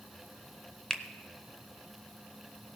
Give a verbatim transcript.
(no speech)